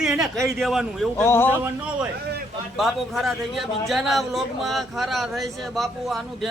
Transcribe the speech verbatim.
એને કહી દેવાનું એવું કઈ ન હોય. બાપુ ખારા થઈ ગયા, બીજાના વ્લોગમાં ખારા થાય છે. બાપુ આનું